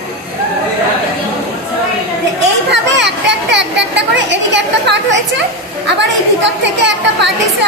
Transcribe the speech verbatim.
এইভাবে একটা একটা একটা একটা করে এদিকে একটা পার্ট হয়েছে, আবার এই ভিতর থেকে একটা পার্ট এসে